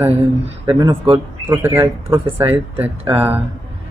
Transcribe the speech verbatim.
Um, the man of God prophesied, prophesied that uh,